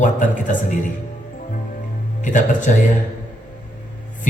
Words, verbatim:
kekuatan kita sendiri. Kita percaya